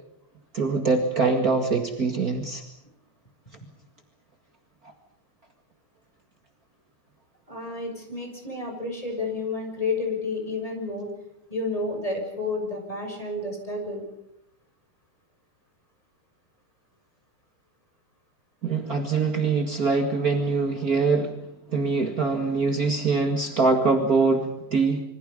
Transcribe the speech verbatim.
through that kind of experience. Uh, it makes me appreciate the human creativity even more. You know, the effort, the passion, the struggle. Mm, absolutely, it's like when you hear the mu- um, musicians talk about the